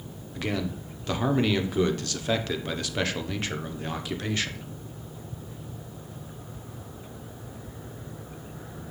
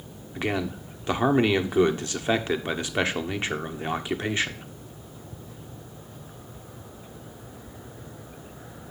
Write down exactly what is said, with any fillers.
Again, the harmony of good is affected by the special nature of the occupation.